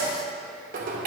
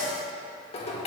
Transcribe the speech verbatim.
(no speech)